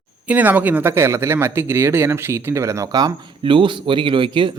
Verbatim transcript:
ഇനി നമുക്ക് ഇന്നത്തെ കേരളത്തിലെ മറ്റ് ഗ്രേഡ് ഇനം ഷീറ്റിൻ്റെ വില നോക്കാം. ലൂസ് ഒരു കിലോയ്ക്ക്